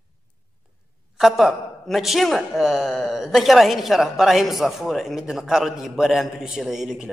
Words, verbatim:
خطر ماشي ذاك راهي نكره براهيم الزافور مدن قارو دي برام بلوس الى كلا